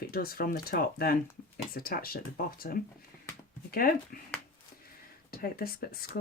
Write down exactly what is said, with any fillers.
If it does from the top, then it's attached at the bottom. There we go. Take this bit of